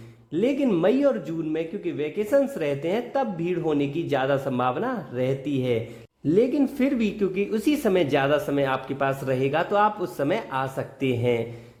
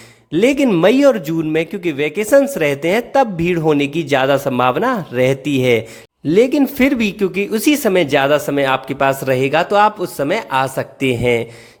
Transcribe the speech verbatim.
लेकिन मई और जून में क्योंकि वैकेशंस रहते हैं तब भीड़ होने की ज़्यादा संभावना रहती है। लेकिन फिर भी क्योंकि उसी समय ज़्यादा समय आपके पास रहेगा तो आप उस समय आ सकते हैं।